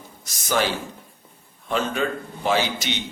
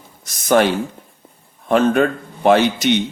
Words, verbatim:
sin one hundred by t